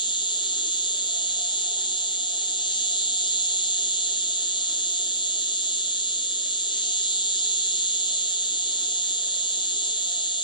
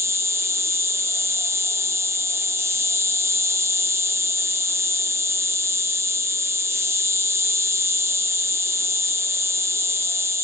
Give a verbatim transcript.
(no speech)